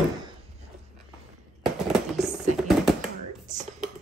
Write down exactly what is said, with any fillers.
the second part.